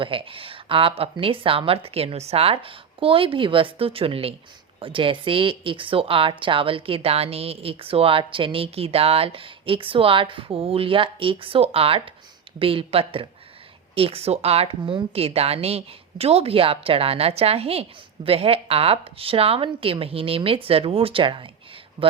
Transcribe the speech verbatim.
है। आप अपने सामर्थ्य के अनुसार कोई भी वस्तु चुन लें, जैसे एक सौ आठ चावल के दाने, एक सौ आठ चने की दाल, एक सौ आठ फूल या एक सौ आठ बेलपत्र, एक सौ आठ मूंग के दाने, जो भी आप चढ़ाना चाहें वह आप श्रावण के महीने में ज़रूर चढ़ाएं।